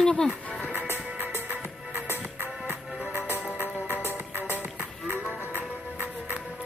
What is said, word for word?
Kenapa?